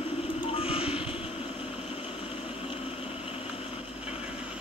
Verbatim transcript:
(no speech)